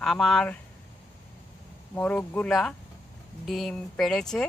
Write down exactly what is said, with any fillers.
আমার মোরগগুলা ডিম পেড়েছে।